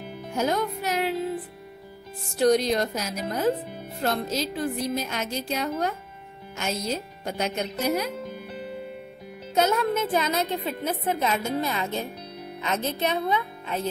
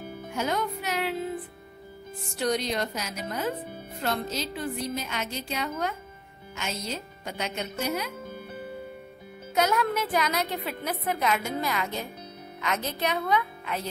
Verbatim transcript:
Hello friends, story of animals from A to जी में आगे क्या हुआ, आइए पता करते हैं। कल हमने जाना कि फिटनेस सर गार्डन में आ गए, आगे क्या हुआ आइए